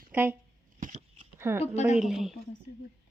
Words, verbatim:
काय हां बघितलं